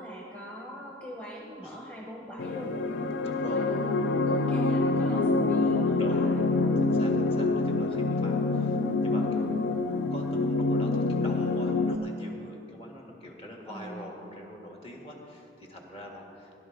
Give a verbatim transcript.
Là có cái quán mở hai bốn bảy luôn. Đúng rồi. Cũng cả dành cho sinh viên hoặc Đúng, là chính xác, chính xác. Nói chung là khi mà vào nhưng mà, kiểu, có từng lúc nào đó thì, kiểu, đông quá, rất là nhiều người, cái quán đó nó, kiểu, trở nên viral, trở nên nổi tiếng quá, thì thành ra là